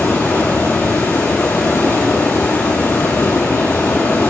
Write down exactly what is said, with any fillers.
(no speech)